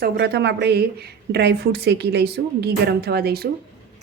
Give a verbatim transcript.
સૌપ્રથમ આપણે dry fruit શેકી લઈશું, ઘી ગરમ થવા દઈશું.